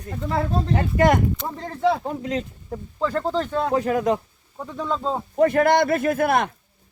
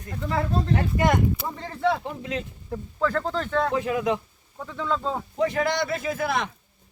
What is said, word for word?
তোমার complete complete হইছে complete পয়সা কত হইছে পয়সাটা দাও কত দিন লাগবে পয়সাটা বেশি হইছে না